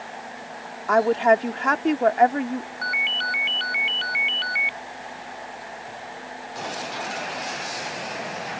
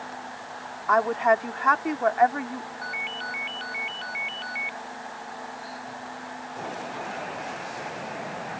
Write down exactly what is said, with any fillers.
I would have you happy wherever you...